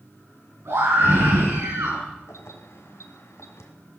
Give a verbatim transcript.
Wow.